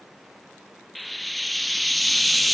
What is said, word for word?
(no speech)